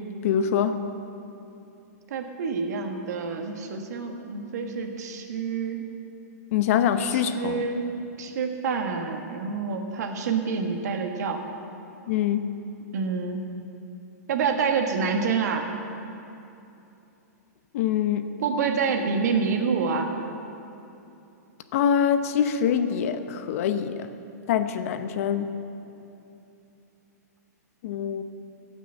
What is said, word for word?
比如说？在不一样的首先无非是吃你想想需求。吃吃饭，然后怕生病带个药。嗯。嗯，要不要带个指南针啊？嗯。会不会在里面迷路啊？啊，其实也可以带指南针。嗯。